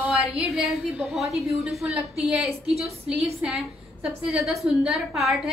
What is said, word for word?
और ये ड्रेस भी बहुत ही ब्यूटीफुल लगती है। इसकी जो स्लीव्स हैं सबसे ज्यादा सुंदर पार्ट है।